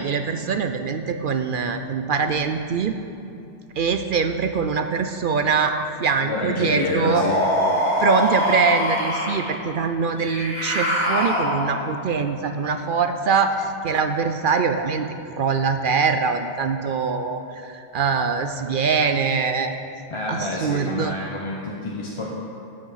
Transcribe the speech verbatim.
le persone ovviamente con il paradenti e sempre con una persona a fianco, dietro, pronti a prenderli, sì, perché danno dei ceffoni con una potenza, con una forza che l'avversario veramente crolla a terra, ogni tanto uh, sviene, eh, assurdo. Beh, sì, tutti gli sport